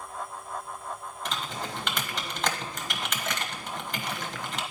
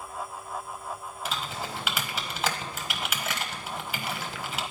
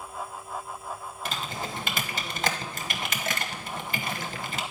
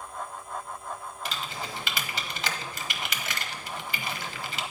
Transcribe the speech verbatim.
(no speech)